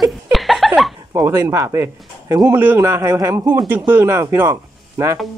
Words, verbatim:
บอกว่าเส้นภาพเลยให้หู้มันเรื่องนะให้ให้หู้มันจึงเปื้องนะพี่น้องนะ